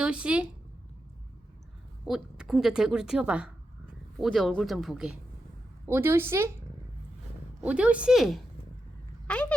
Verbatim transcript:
옷이 옷 공자 대구리 튀어봐. 오대 얼굴 좀 보게. 오대오씨? 오대오씨? 아이고